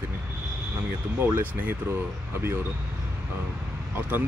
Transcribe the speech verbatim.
ನನಗೆ ತುಂಬ ಒಳ್ಳೆಯ ಸ್ನೇಹಿತರು ಅಭಿ ಅವರು. ಅವ್ರ ತಂದೆ